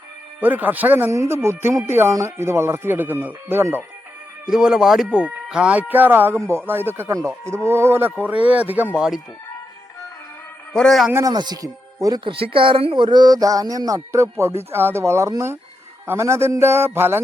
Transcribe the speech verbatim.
ഒരു കർഷകൻ എന്ത് ബുദ്ധിമുട്ടിയാണ് ഇത് വളർത്തിയെടുക്കുന്നത്. ഇത് കണ്ടോ, ഇതുപോലെ വാടിപ്പോവും. കായ്ക്കാറാകുമ്പോൾ അതാ ഇതൊക്കെ കണ്ടോ, ഇതുപോലെ കുറേ അധികം വാടിപ്പോവും, കുറേ അങ്ങനെ നശിക്കും. ഒരു കൃഷിക്കാരൻ ഒരു ധാന്യം നട്ട് പൊടി അത് വളർന്ന് അവനതിൻ്റെ ഫലം